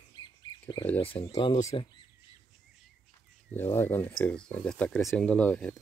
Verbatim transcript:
que vaya acentuándose. Ya va, bueno, ya está creciendo la vegetación.